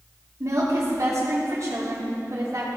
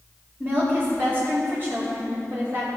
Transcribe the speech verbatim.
Milk is the best drink for children, but if that